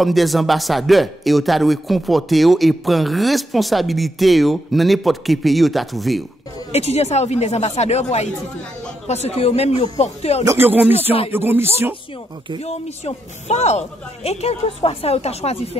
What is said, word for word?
comme des ambassadeurs et vous devez comporter et prendre responsabilité dans n'importe quel pays où vous trouvé. Étudiants ça viennent des ambassadeurs pour Haïti tout. Parce que eux même ils porteurs. Donc ils ont une mission, ils ont une mission. OK. Ils ont une mission forte et quel que soit ça vous avez choisi faire